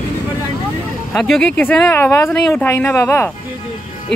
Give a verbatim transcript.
हाँ, क्योंकि किसी ने आवाज नहीं उठाई ना बाबा।